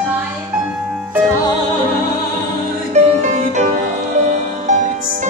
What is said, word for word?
(no speech)